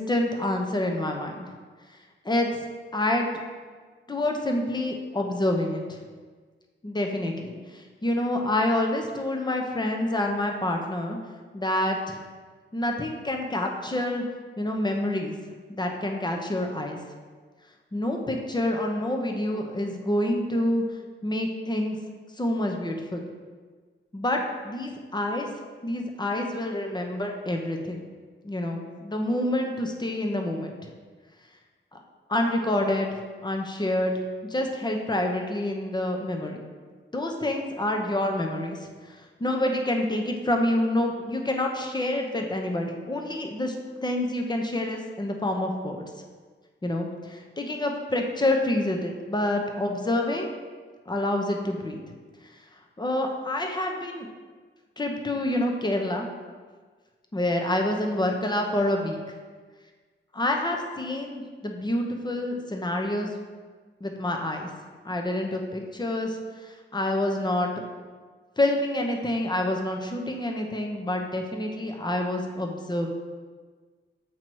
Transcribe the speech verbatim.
distant answer in my mind. It's I'd towards simply observing it. Definitely. You know, I always told my friends and my partner that nothing can capture, you know, memories that can catch your eyes. No picture or no video is going to make things so much beautiful. But these eyes, these eyes will remember everything. You know, the moment to stay in the moment, uh, unrecorded, unshared, just held privately in the memory. Those things are your memories. Nobody can take it from you. No, you cannot share it with anybody. Only the s- things you can share is in the form of words. You know, taking a picture freezes it, but observing allows it to breathe. Uh, I have been trip to you know Kerala where I was in Varkala for a week. I have seen the beautiful scenarios with my eyes. I didn't took pictures. I was not filming anything. I was not shooting anything, but definitely I was observing.